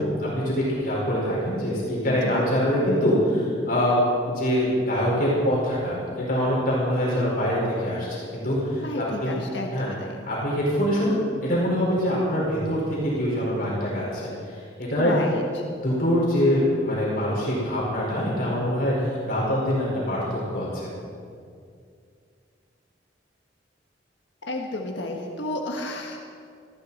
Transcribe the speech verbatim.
আপনি যদি একটু খেয়াল করে থাকেন যে স্পিকারে গান চালালে কিন্তু আ যে গায়কের কথাটা এটা অনেকটা মনে হয় যেন বাইরে থেকে আসছে। কিন্তু বাইরে আপনি থেকে আসছে হ্যাঁ, একদমই তাই। আপনি হেডফোনে শুনুন, এটা মনে হবে যে আপনার ভেতর থেকে কেউ যেন গানটা গাচ্ছে। এটা রাইট। দুটোর যে মানে মানসিক ভাবনাটা এটা আমার মনে হয় রাত আর দিনের একটা পার্থক্য আছে। একদমই তাই। তো